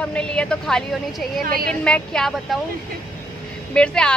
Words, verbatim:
हमने लिए तो खाली होनी चाहिए, लेकिन मैं क्या बताऊँ मेरे से